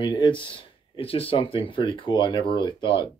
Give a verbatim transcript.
I mean, it's it's just something pretty cool. I never really thought